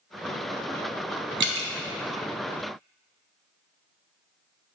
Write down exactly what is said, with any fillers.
(no speech)